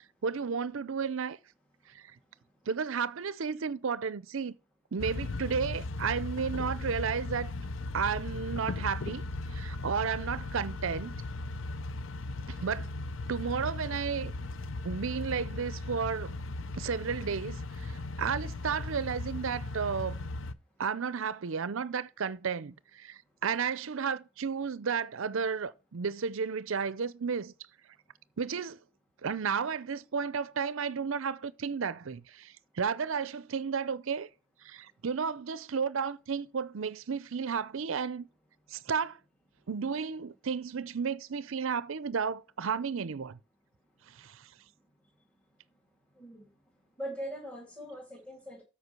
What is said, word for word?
what you want to do in life, because happiness is important. See, maybe today I may not realize that I'm not happy or I'm not content, but tomorrow when I been like this for several days, I'll start realizing that uh, I'm not happy, I'm not that content, and I should have choose that other decision which I just missed, which is uh, now at this point of time I do not have to think that way. Rather I should think that, okay, you know, just slow down, think what makes me feel happy, and start doing things which makes me feel happy without harming anyone. Mm. But there are also a second set